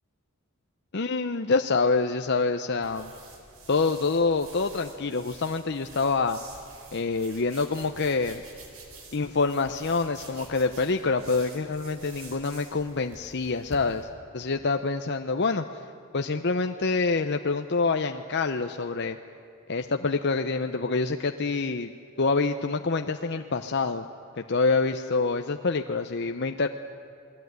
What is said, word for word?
Mm, ya sabes, ya sabes, o sea, todo, todo, todo tranquilo. Justamente yo estaba eh, viendo como que informaciones como que de película, pero es que realmente ninguna me convencía, ¿sabes? Entonces yo estaba pensando, bueno, pues simplemente le pregunto a Giancarlo sobre esta película que tiene en mente, porque yo sé que a ti, tú, habí- tú me comentaste en el pasado que tú habías visto estas películas y me inter